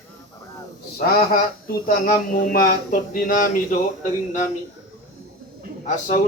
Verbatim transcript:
Saha tutangam muma tot dinami do dering nami. Asau